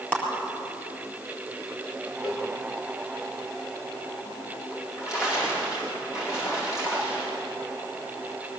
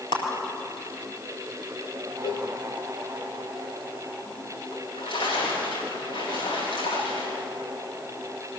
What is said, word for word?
(no speech)